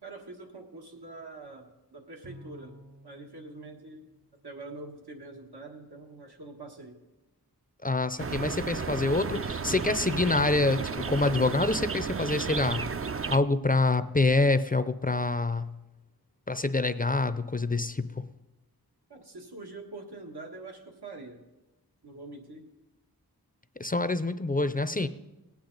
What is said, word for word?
Cara, eu fiz o concurso da, da prefeitura, mas infelizmente até agora não obtive resultado, então acho que eu não passei. Ah, saquei. Mas você pensa em fazer outro? Você quer seguir na área, tipo, como advogado, ou você pensa em fazer, sei lá, algo pra P F, algo pra, pra ser delegado, coisa desse tipo? Cara, se surgir a oportunidade, eu acho que eu faria. Não vou mentir. São áreas muito boas, né? Assim,